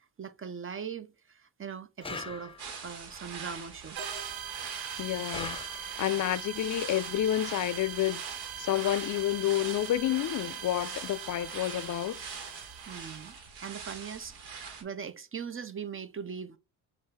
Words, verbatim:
like a live, you know, episode of uh, some drama show. Yeah. And magically, everyone sided with someone even though nobody knew what the fight was about. Hmm. And the funniest were the excuses we made to leave.